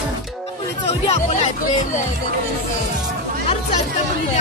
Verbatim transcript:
Boleh tahu dia apa lah tu. Harus ada boleh